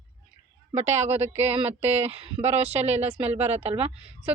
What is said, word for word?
ಬಟ್ಟೆ ಆಗೋದಕ್ಕೆ ಮತ್ತು ಬರೋ ಅಷ್ಟರಲ್ಲಿ ಎಲ್ಲ ಸ್ಮೆಲ್ ಬರುತ್ತಲ್ವ. ಸೊ